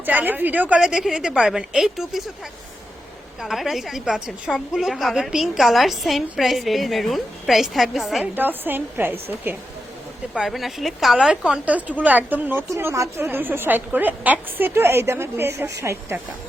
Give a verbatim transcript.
চাইলে ভিডিও কলে দেখে নিতে পারবেন। এই টু পিসও থাকে, আপনারা দেখতেই পাচ্ছেন সবগুলো colour pink colour, same price red maroon, price থাকবে সেম, এটাও সেম প্রাইস। ওকে করতে পারবেন। আসলে কালার কন্ট্রাস্ট গুলো একদম নতুন, মাত্র দুইশো ষাট করে, এক সেটও এই দামে দুইশো ষাট টাকা।